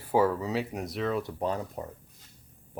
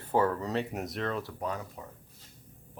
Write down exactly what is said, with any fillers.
Before we're making the zero to bottom part.